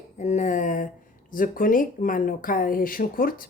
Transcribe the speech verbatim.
እነ ዝኩኒ ማን ነው ሽንኩርት